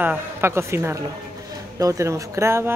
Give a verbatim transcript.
para cocinarlo. Luego tenemos craba.